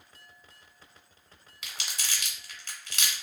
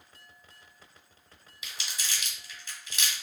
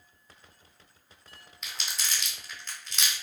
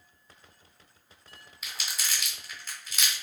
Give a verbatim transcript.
(no speech)